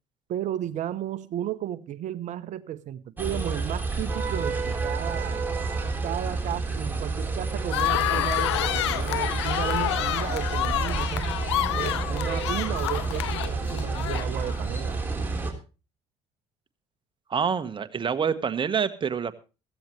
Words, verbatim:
pero digamos, uno como que es el más representativo, digamos, el más típico de que cada, cada casa, en cualquier casa que veas, haya una, una, una, o dos veces del agua de panela. Ah, la- el agua de panela, pero la